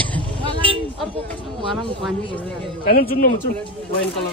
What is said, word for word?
वाला पनि चुन्नु म चुन वाइन कलर